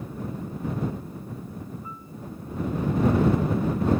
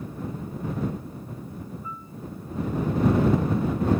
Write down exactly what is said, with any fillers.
(no speech)